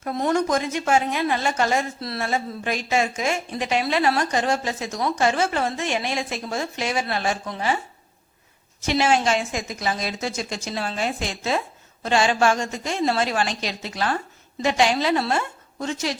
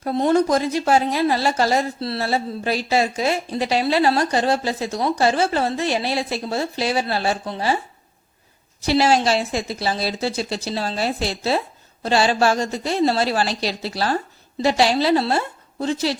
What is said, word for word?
இப்போ மூணு பொரிஞ்சு பாருங்கள், நல்ல கலர் நல்லா பிரைட்டாக இருக்குது. இந்த டைமில் நம்ம கருவேப்பிலை சேர்த்துக்குவோம். கருவேப்பிலை வந்து எண்ணெயில் சேர்க்கும்போது ஃப்ளேவர் நல்லா இருக்குங்க. சின்ன வெங்காயம் சேர்த்துக்கலாங்க. எடுத்து வச்சுருக்க சின்ன வெங்காயம் சேர்த்து ஒரு அரை பாகத்துக்கு இந்த மாதிரி வணக்கி எடுத்துக்கலாம். இந்த டைமில் நம்ம உரிச்சு வச்சு